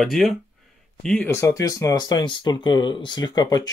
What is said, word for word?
воде. И, соответственно, останется только слегка подчеркнуть